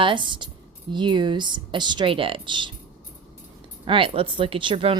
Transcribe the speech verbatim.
Just use a straight edge. All right, let's look at your bone